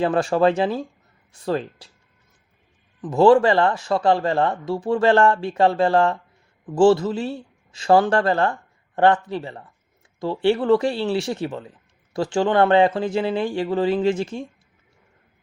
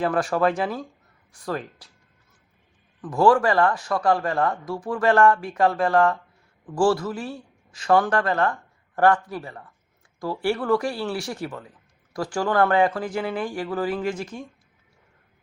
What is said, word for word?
আমরা সবাই জানি সোয়েট। ভোরবেলা, সকালবেলা, দুপুরবেলা, বিকালবেলা, গোধূলি, সন্ধ্যাবেলা, রাত্রিবেলা। তো এগুলোকে ইংলিশে কি বলে? তো চলুন আমরা এখনই জেনে নেই এগুলোর ইংরেজি কি।